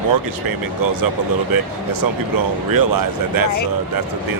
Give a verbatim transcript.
mortgage payment goes up a little bit, and some people don't realize that that's right. uh, that's the thing